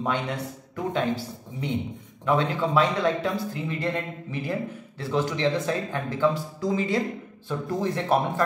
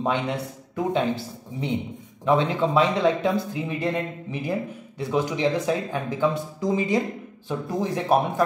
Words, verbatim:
minus two times mean. Now when you combine the like terms, three median and median, this goes to the other side and becomes two median. So two is a common factor.